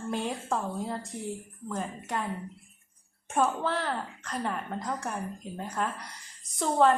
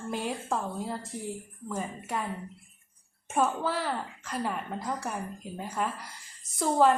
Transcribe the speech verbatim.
เมตรต่อวินาทีเหมือนกันเพราะว่าขนาดมันเท่ากันเห็นไหมคะส่วน